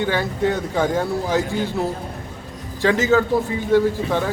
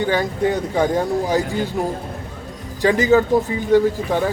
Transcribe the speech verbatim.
rank ਦੇ ਅਧਿਕਾਰੀਆਂ ਨੂੰ ਆਈ ਜੀਜ਼ ਨੂੰ ਚੰਡੀਗੜ੍ਹ ਤੋਂ ਫੀਲਡ ਦੇ ਵਿੱਚ ਉਤਾਰਿਆ